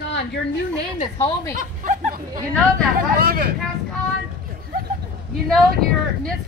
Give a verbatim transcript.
Con, your new name is Homie. You know that, right? Miss Con? You know your Miss